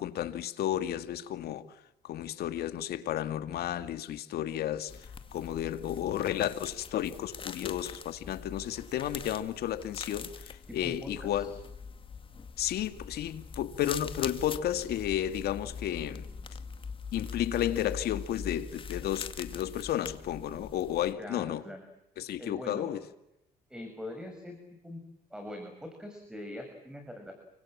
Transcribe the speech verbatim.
contando historias, ves como, como historias, no sé, paranormales o historias como de, o, o relatos históricos curiosos, fascinantes, no sé, ese tema me llama mucho la atención. ¿Tipo un Eh, podcast? igual, sí, p- sí, po- pero no, pero el podcast, eh, digamos que implica la interacción pues de, de- de dos, de, de dos personas, supongo, ¿no? O, o hay, no, Claro, no, claro. estoy Eh, equivocado, bueno, ¿ves? eh, podría ser tipo un... Ah, bueno, podcast, eh, ya tienes la relación.